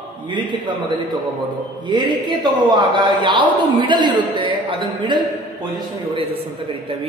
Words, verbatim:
ಇಳಿಕೆ ಕ್ರಮದಲ್ಲಿ ತಗೋಬಹುದು. ಏರಿಕೆ ತಗೋವಾಗ ಯಾವುದು ಮಿಡಲ್ ಇರುತ್ತೆ ಅದನ್ನ ಮಿಡಲ್ ಪೊಸಿಷನ್ ಎವರೇಜಸ್ ಅಂತ ಕರಿತೀವಿ.